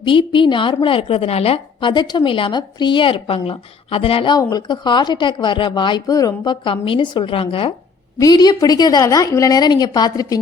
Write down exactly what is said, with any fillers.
BP நார்மலாக இருக்கிறதுனால பதற்றம் இல்லாமல் ஃப்ரீயாக இருப்பாங்களாம். அதனால் அவங்களுக்கு ஹார்ட் அட்டாக் வர்ற வாய்ப்பு ரொம்ப கம்மின்னு சொல்கிறாங்க. வீடியோ பிடிக்கிறதால தான் இவ்வளோ நேரம் நீங்கள் பார்த்துருப்பீங்க.